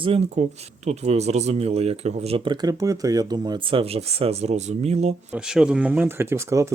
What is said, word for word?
резинку. Тут ви зрозуміли, як його вже прикріпити. Я думаю, це вже все зрозуміло. Ще один момент хотів сказати